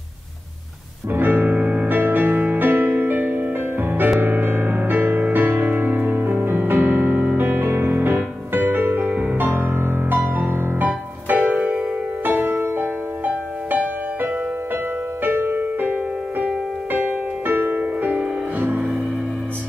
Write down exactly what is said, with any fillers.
(no speech)